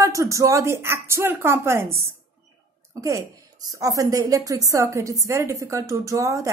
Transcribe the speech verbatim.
To draw the actual components, okay, so often the electric circuit, it's very difficult to draw the